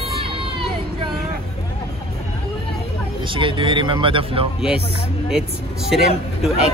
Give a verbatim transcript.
Rishikesh, do you remember the flow? Yes, it's shrimp to egg